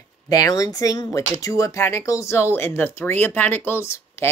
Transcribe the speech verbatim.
balancing with the Two of Pentacles, though, and the Three of Pentacles.